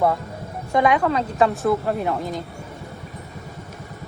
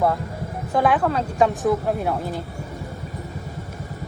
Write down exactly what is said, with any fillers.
บ่สไลด์เข้ามากินตำซุปแล้วพี่น้องอย่างนี้